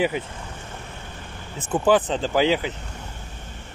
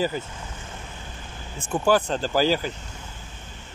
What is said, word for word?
Ехать искупаться, да поехать